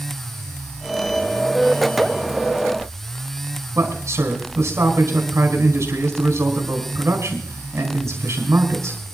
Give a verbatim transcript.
But, sir, the stoppage of private industry is the result of overproduction and insufficient markets.